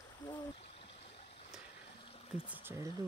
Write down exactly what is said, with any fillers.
这只在路。